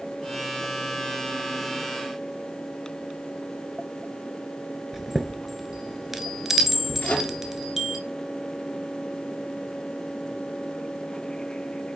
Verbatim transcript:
(no speech)